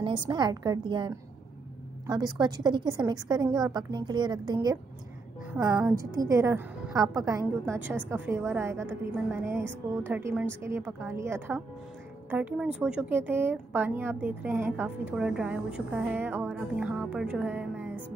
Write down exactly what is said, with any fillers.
मैंने इसमें ऐड कर दिया है। अब इसको अच्छी तरीके से मिक्स करेंगे और पकने के लिए रख देंगे। जितनी देर आप पकाएंगे उतना अच्छा इसका फ्लेवर आएगा। तकरीबन मैंने इसको थर्टी मिनट्स के लिए पका लिया था। थर्टी मिनट्स हो चुके थे। पानी आप देख रहे हैं काफ़ी थोड़ा ड्राई हो चुका है और अब यहाँ पर जो है मैं इसमें